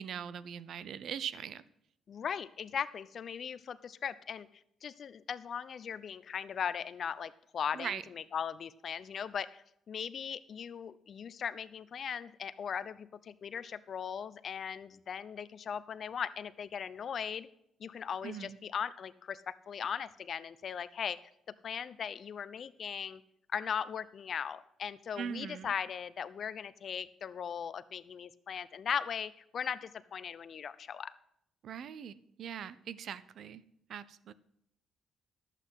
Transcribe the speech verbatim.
know that we invited is showing up. Right, exactly. So maybe you flip the script and just as, as long as you're being kind about it and not like plotting to Right. make all of these plans, you know, but maybe you you start making plans and, or other people take leadership roles and then they can show up when they want. And if they get annoyed, you can always just Mhm. be on like respectfully honest again and say like, "Hey, the plans that you were making are not working out. And so we Mhm. decided that we're going to take the role of making these plans and that way we're not disappointed when you don't show up." Right. Yeah, exactly. Absolutely.